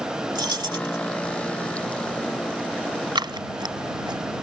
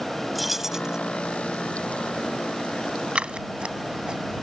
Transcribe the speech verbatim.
(no speech)